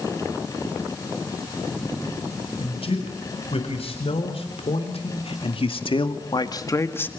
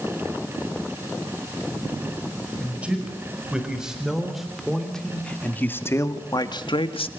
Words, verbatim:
With his nose pointing and his tail quite stretched,